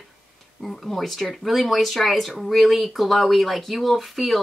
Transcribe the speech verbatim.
moistured, really moisturized, really glowy. Like you will feel